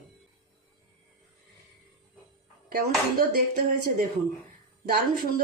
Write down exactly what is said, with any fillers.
কেমন সুন্দর দেখতে হয়েছে দেখুন, দারুণ সুন্দর।